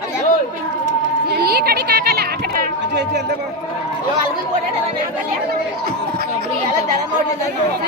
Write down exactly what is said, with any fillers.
ಈ ಕಡೆ ಕಾಕಲ್ಲ ಆ ಕಡೆ ಅಜ್ಜಿ ಅಜ್ಜಿ ಅಂದ ಬಾ